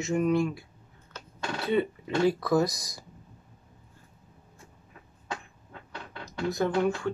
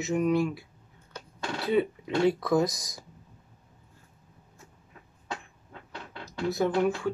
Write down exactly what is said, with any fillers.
jaune Ming de l'Écosse. Nous avons une photo